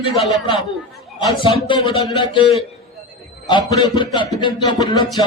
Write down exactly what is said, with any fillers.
ਦੀ ਗੱਲ ਆ ਭਰਾਵੋ। ਅੱਜ ਸਭ ਤੋਂ ਵੱਡਾ ਜਿਹੜਾ ਕਿ ਆਪਣੇ ਉੱਪਰ ਘੱਟ ਗਿਣਤੀਆਂ ਉੱਪਰ ਜਿਹੜਾ